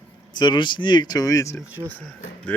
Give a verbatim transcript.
Це ручник, чоловіче. Нічого собі.